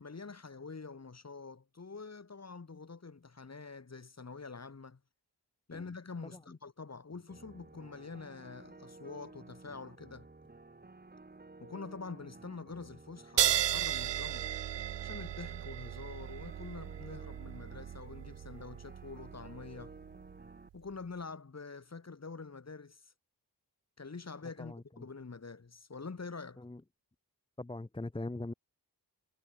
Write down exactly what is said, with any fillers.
مليانة حيوية ونشاط، وطبعا ضغوطات امتحانات زي الثانوية العامة، لأن ده كان طبعا. مستقبل طبعا. والفصول بتكون مليانة أصوات وتفاعل كده. وكنا طبعا بنستنى جرس الفسحة وتحرم الجمر عشان الضحك والهزار. وكنا بنهرب من المدرسة وبنجيب سندوتشات فول وطعمية. وكنا بنلعب، فاكر دوري المدارس؟ كان ليه اه شعبية جامدة طبعا برضه كان بين المدارس، ولا أنت إيه رأيك؟ كان- طبعا كانت ايام جميله.